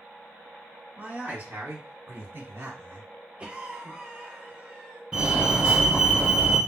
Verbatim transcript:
My eyes, Harry. What do you think of that, lad?